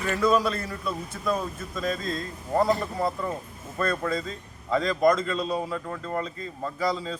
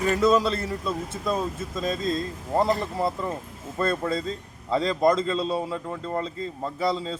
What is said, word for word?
రెండు వందల యూనిట్ల ఉచిత విద్యుత్ అనేది ఓనర్లకు మాత్రం ఉపయోగపడేది. అదే బాడుగిళ్లలో ఉన్నటువంటి వాళ్ళకి మగ్గాలు నేస్తూ